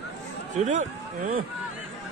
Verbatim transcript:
Duduk. Uh.